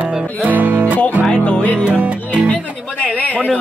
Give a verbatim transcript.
โคกขายตัวอย่างเดียวคนหนึ่ง